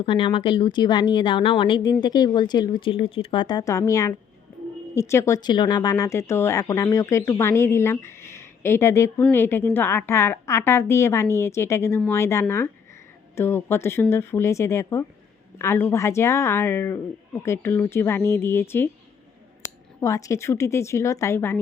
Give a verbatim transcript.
ওখানে আমাকে লুচি বানিয়ে দাও না, অনেক দিন থেকেই বলছে লুচি লুচির কথা। তো আমি আর ইচ্ছে করছিল না বানাতে, তো এখন আমি ওকে একটু বানিয়ে দিলাম। এইটা দেখুন, এটা কিন্তু আটার আটার দিয়ে বানিয়েছে, এটা কিন্তু ময়দা না। তো কত সুন্দর ফুলেছে দেখো। আলু ভাজা আর ওকে একটু লুচি বানিয়ে দিয়েছি। ও আজকে ছুটিতে ছিল তাই বানিয়ে